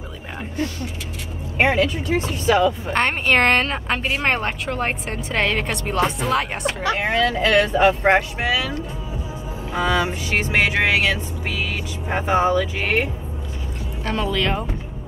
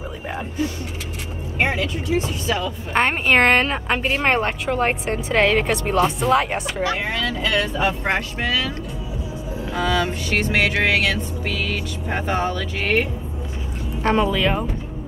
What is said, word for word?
really bad. Erin, introduce yourself. I'm Erin. I'm getting my electrolytes in today because we lost a lot yesterday. Erin is a freshman. Um, she's majoring in speech pathology. I'm a Leo.